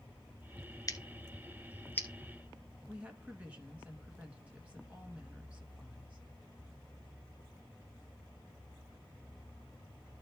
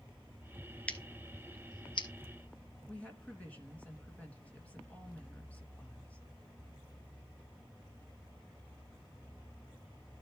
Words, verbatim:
We had provisions and preventatives of all manner of supplies.